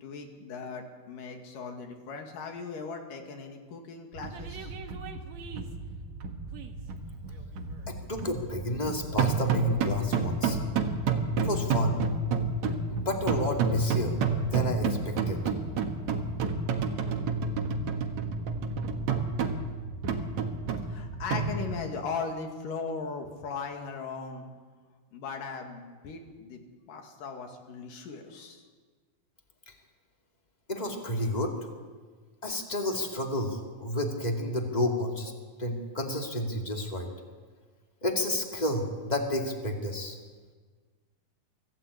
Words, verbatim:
tweak that makes all the difference. Have you ever taken any cooking The video classes? game's away, please. Please. I took a beginner's pasta making class once. It was fun, but a lot messier than I expected. I can imagine all the flour flying around, but I bet the pasta was delicious. It was pretty good. I still struggle with getting the dough consistent, consistency just right. It's a skill that takes practice.